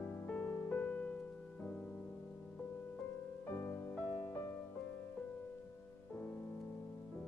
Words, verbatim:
(no speech)